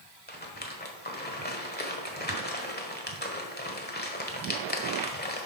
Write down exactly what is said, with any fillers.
(no speech)